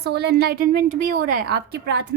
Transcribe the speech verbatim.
soul enlightenment भी हो रहा है, आपकी प्रार्थना